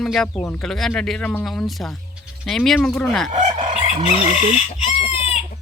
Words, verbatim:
Magapon, kalugan ra di ra mga unsa. Na immune maguro na. Immune itin.